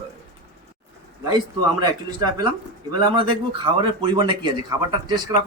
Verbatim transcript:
Guys তো আমরা একচল্লিশ টাকা পেলাম। এবার আমরা দেখবো খাবারের পরিমাণটা কি আছে, খাবারটা টেস্ট করা